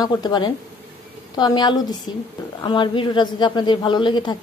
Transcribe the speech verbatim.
করতে পারেন। তো আমি আলু দিছি। আমার ভিডিওটা যদি আপনাদের ভালো লেগে থাকে